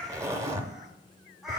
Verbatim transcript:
(no speech)